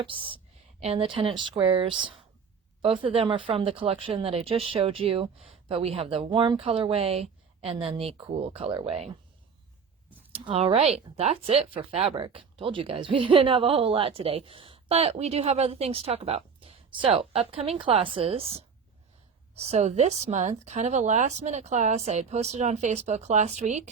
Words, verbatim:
and the ten inch squares. Both of them are from the collection that I just showed you, but we have the warm colorway and then the cool colorway. All right, that's it for fabric. Told you guys we didn't have a whole lot today, but we do have other things to talk about. So upcoming classes. So this month, kind of a last minute class I had posted on Facebook last week.